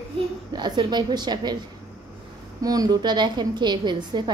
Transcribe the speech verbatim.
রাসেল ভাইপোর সাপের মুন্ডুটা দেখেন খেয়ে ফেলছে।